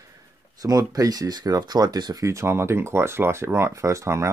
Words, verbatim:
some odd pieces, because I've tried this a few times. I didn't quite slice it right first time round.